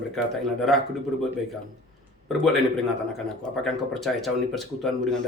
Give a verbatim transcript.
Berkata, inilah darahku diperbuat baik kamu. Perbuatlah ini peringatan akan aku. Apakah engkau percaya cawan ini persekutuanmu dengan